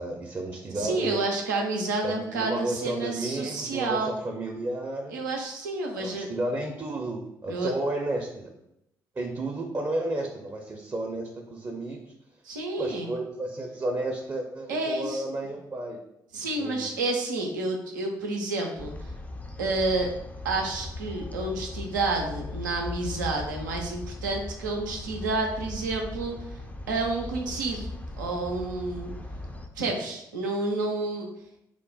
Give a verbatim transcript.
Isso é Sim, eu honestidade, acho que a amizade é um numa bocado a relação de cena amigos, numa relação social. familiar. Eu acho que sim, eu A vejo. honestidade é em tudo. A pessoa ou Eu, é honesta em tudo ou não é honesta. Não vai ser só honesta com os amigos, mas sim, depois vai ser desonesta é com a isso. mãe e o pai. Sim, Por mas é isso. assim, eu, eu por exemplo, eh, acho que a honestidade na amizade é mais importante que a honestidade, por exemplo, a um conhecido ou um. Percebes? Não, não.